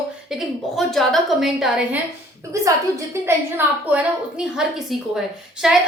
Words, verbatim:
लेकिन बहुत ज्यादा कमेंट आ रहे हैं, क्योंकि साथियों जितनी टेंशन आपको है ना उतनी हर किसी को है। शायद